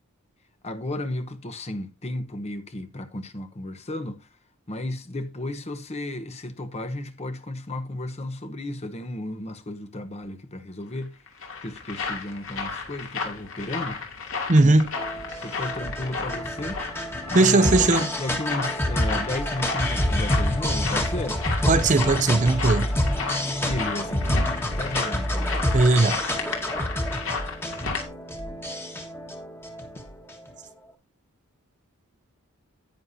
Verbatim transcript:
Agora meio que eu tô sem tempo meio que para continuar conversando, mas depois se você se topar, a gente pode continuar conversando sobre isso. Eu tenho um- umas coisas do trabalho aqui para resolver, que eu esqueci de anotar umas coisas que eu tava operando. Uhum. Se for tranquilo para você, Fechou, amanhã, fechou. daqui uns é, dez minutinhos a gente conversa de novo, pode ser? Pode ser, pode ser, tranquilo. Beleza, então. Até amanhã, então. Beleza.